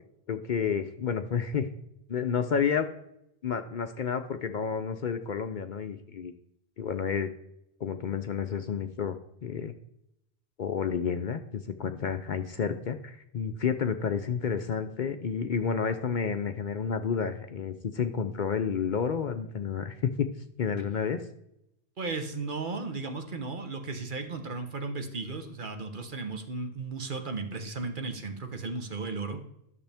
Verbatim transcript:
Aunque, bueno, pues no sabía ma- más que nada porque no, no soy de Colombia, ¿no? Y, y, y bueno, eh, como tú mencionas, es un mito eh, o leyenda que se cuenta ahí cerca. Y fíjate, me parece interesante y, y bueno, esto me, me genera una duda. Eh, ¿sí se encontró el loro en, en en alguna vez? Pues no, digamos que no. Lo que sí se encontraron fueron vestigios. O sea, nosotros tenemos un, un museo también precisamente en el centro, que es el Museo del Oro.